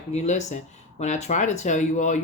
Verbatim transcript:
You listen, when I try to tell you all,